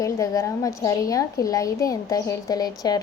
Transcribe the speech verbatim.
ಹೇಳಿದಾಗ ರಾಮಾಚಾರಿ ಯಾಕಿಲ್ಲ ಇದೆ ಅಂತ ಹೇಳ್ತಾಳೆ. ಚಾರು